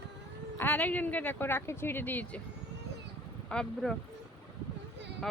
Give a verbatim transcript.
আরেকজনকে দেখো রাখে ছিঁড়ে দিয়েছে অভ্র।